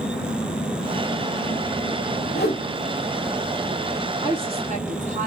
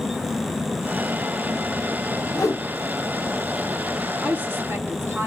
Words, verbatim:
I suspect it's hot.